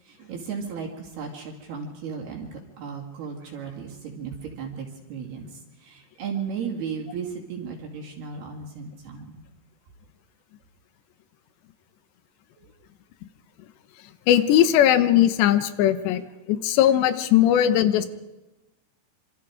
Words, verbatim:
It seems like such a tranquil and cu- uh, culturally significant experience. And maybe visiting a traditional onsen town. A tea ceremony sounds perfect. It's so much more than just